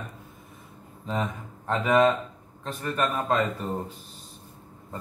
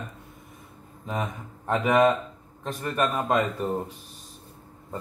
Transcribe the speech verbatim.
Nah, ada kesulitan apa itu?